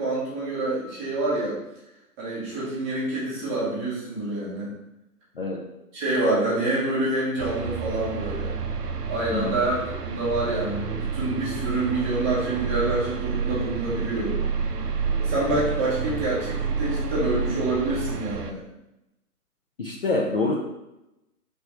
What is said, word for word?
Kuantuma göre şey var ya, hani Schrödinger'in kedisi var, biliyorsundur yani. Evet. Şey var, hani hem ölü hem canlı falan böyle. Aynı anda her durumda var yani. Bütün bir sürü milyonlarca, milyarlarca durumda bulunabiliyor. Sen belki başka bir gerçeklikte cidden ölmüş olabilirsin yani. İşte doğru